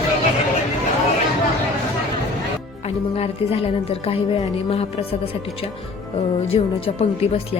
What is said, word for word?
आणि मग आरती झाल्यानंतर काही वेळाने महाप्रसादासाठीच्या जेवणाच्या पंक्ती बसल्या.